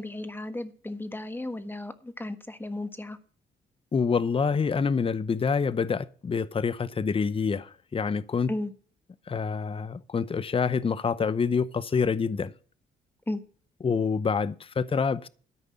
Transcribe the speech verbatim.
بهاي العادة بالبداية والّا كانت سهلة وممتعة؟ والله أنا من البداية بدأت بطريقة تدريجية، يعني كنت إمم، آآ كنت أشاهد مقاطع فيديو قصيرة جدًا، إمم، وبعد فترة ب